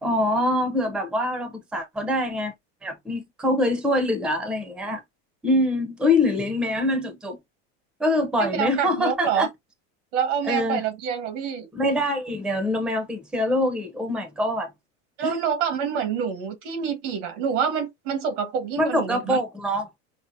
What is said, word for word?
อ๋อเผื่อแบบว่าเราปรึกษาเขาได้ไงแบบมีเขาเคยช่วยเหลืออะไรอย่างเงี้ยอืมอุ้ยหรือเลี้ยงแมวให้มันจบๆก็คือปล่อยแมให้แมวกัดนกเหรอว แล้วเอาเอแมวปล่อยอลำเอียงเหรอพี่ไม่ได้อีกเดี๋ยวนแมวติดเชื้อโรคอีกโอ้ my god แล้วนกอะมันเหมือนหนูที่มีปีกอะหนูว่ามันมันสกปรกยิ่งมันกว่าหนูสกปรอีกนะกเนาะ